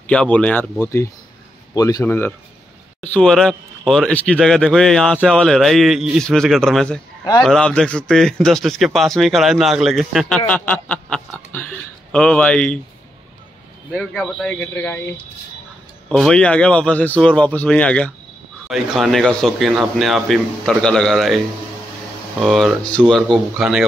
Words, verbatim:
क्या बोले यार, बहुत ही पॉल्यूशन है इधर। सुअर है और इसकी जगह देखो, ये यहाँ से हवा ले रहा है, ये इसमें से गटर में से, और आप देख सकते हैं जस्ट इसके पास में ही खड़ा है, नाक लगे। ओ भाई मेरे को क्या बताइए गटर का ये, और वही आ गया वापस से, सुअर वापस वही आ गया। भाई खाने का शौकीन अपने आप ही तड़का लगा रहा है और सुअर को खाने का